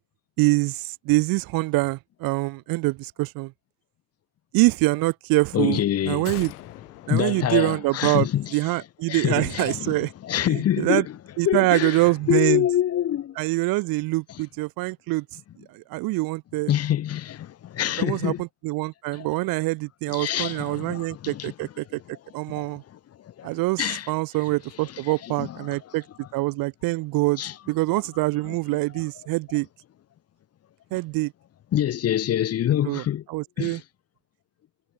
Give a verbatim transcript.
is there's this Honda um end of discussion. If you're not careful, now Okay. when you now when That you dey tire. roundabout, the hand you dey I, I swear that the tire go just bend and you go just dey look with your fine clothes. I, I, who you want there? It almost happened to me one time, but when I heard the thing, I was turning, I was not hearing kek kek kek kek kek kek. Omo, I just found somewhere to first of all park and I checked it. I was like, thank God. Because once it has removed like this, headache, headache. Yes, yes, yes. You know. So I would say